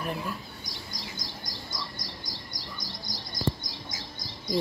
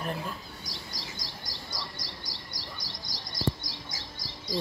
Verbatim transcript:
రండి.